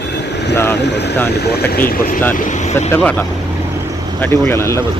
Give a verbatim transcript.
ഇതാണ് bus stand, Kottakkal bus stand. സെറ്റപ്പാട്ടാ, അടിപൊളിയാണ്, നല്ല ബസ്.